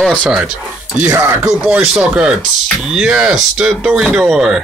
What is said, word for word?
Outside. Ja, good boy, Stockard. Yes, de doggy door.